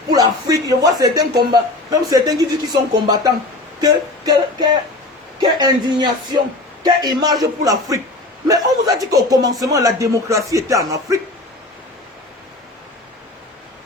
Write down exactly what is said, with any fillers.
Pour l'Afrique, je vois certains combats, même certains qui disent qu'ils sont combattants. Quelle que, que, que indignation, quelle image pour l'Afrique. Mais on vous a dit qu'au commencement, la démocratie était en Afrique.